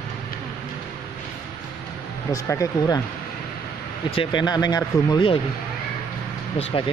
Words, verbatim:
Prospeknya kurang. Ijek penak ning Argomulyo iki. Prospeknya